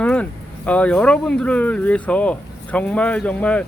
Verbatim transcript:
어, 여러분들을 위해서 정말 정말